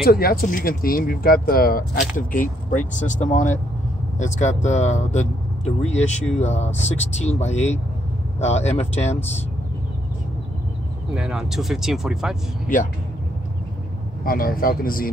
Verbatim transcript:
So yeah, it's a Mugen theme. You've got the active gate brake system on it. It's got the the, the reissue uh, sixteen by eight uh, M F tens. And then on two fifteen forty-five? Yeah. On a Falcon Azim.